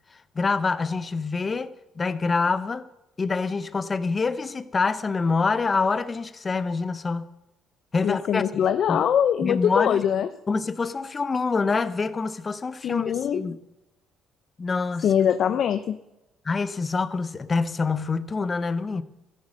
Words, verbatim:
Gravar, a gente vê, daí grava, e daí a gente consegue revisitar essa memória a hora que a gente quiser, imagina só. Isso é muito legal e muito Memória, doido, né? como se fosse um filminho, né, ver como se fosse um filme, Sim. assim. Nossa. Sim, exatamente. Ai, esses óculos deve ser uma fortuna, né, menina?